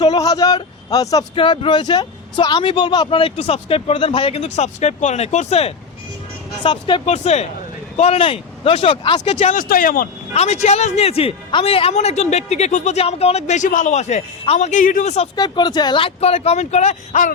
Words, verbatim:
ষোলো হাজার সাবস্ক্রাইব রয়েছে। সো আমি বলবো আপনারা একটু সাবস্ক্রাইব করে দেন। ভাইয়া কিন্তু সাবস্ক্রাইব করে নাই, করছে? সাবস্ক্রাইব করছে? করে নাই। দর্শক আজকে চ্যালেঞ্জটাই এমন, আমি চ্যালেঞ্জ নিয়েছি, আমি এমন একজন ব্যক্তিকে খুঁজবো যে আমাকে অনেক বেশি ভালোবাসে, আমাকে ইউটিউবে সাবস্ক্রাইব করেছে, লাইক করে, কমেন্ট করে, আর